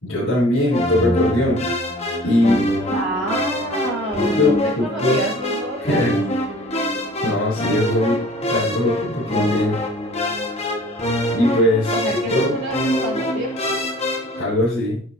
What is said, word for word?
Yo también toco acordeón. Y ¡Guau! justo, ¿Dónde justo, conocías entonces? no, sí, yo soy talento toco bien. Y pues, O sea, que es justo, uno de tus pasatiempos. algo así.